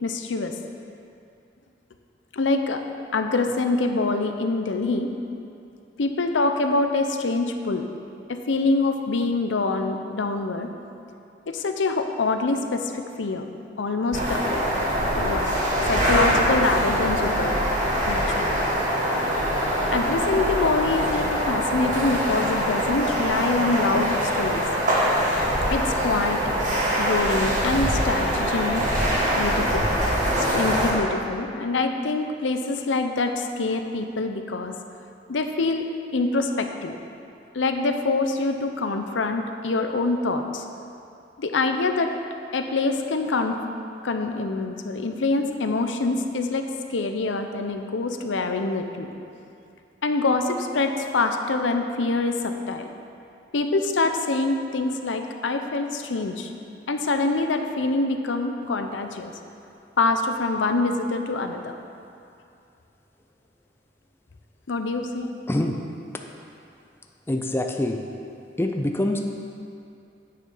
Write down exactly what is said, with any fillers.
mischievous. Like Agrasen ke Boli in Delhi, people talk about a strange pull, a feeling of being drawn downward. It's such a ho- oddly specific fear, almost a psychological arrogance of nature. Aggressive body is fascinating because it doesn't rely on loud stories. It's quiet, boring, and strategy beautiful, extremely beautiful. And I think places like that scare people because they feel introspective, like they force you to confront your own thoughts. The idea that a place can con- con- um, sorry, influence emotions is like scarier than a ghost wearing at you. And gossip spreads faster when fear is subtle. People start saying things like, I felt strange, and suddenly that feeling becomes contagious, passed from one visitor to another. What do you say? Exactly. It becomes